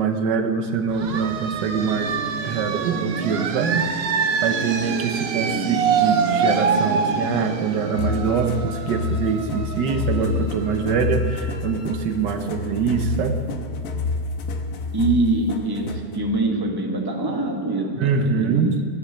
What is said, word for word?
mais velho, você não, não consegue mais reagir, sabe? Aí tem meio que esse conceito de geração, assim, ah, quando eu era mais nova eu conseguia fazer isso, isso e isso, agora que eu tô mais velha eu não consigo mais fazer isso, sabe? E esse filme aí foi bem badalado mesmo. Uhum.